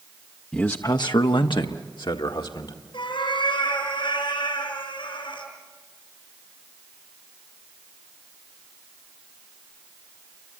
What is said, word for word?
"He is past relenting," said her husband.